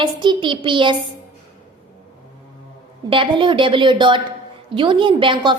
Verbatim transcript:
H T T P S double-u double-u double-u dot union bank of